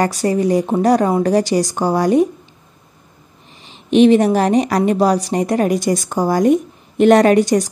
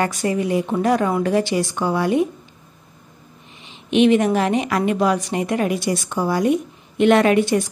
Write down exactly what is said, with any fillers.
Cracks ఏవి లేకుండా రౌండ్గా చేసుకోవాలి. ఈ విధంగానే అన్ని బాల్స్ని అయితే రెడీ చేసుకోవాలి. ఇలా రెడీ చేసుకు